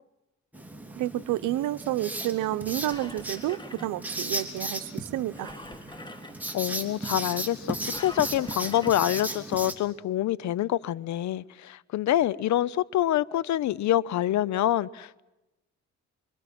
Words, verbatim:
그리고 또 익명성이 있으면 민감한 주제도 부담 없이 이야기할 수 있습니다. 오, 잘 알겠어. 구체적인 방법을 알려줘서 좀 도움이 되는 것 같네. 근데 이런 소통을 꾸준히 이어가려면